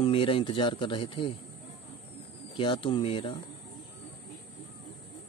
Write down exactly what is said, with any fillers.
तुम मेरा इंतजार कर रहे थे क्या? तुम मेरा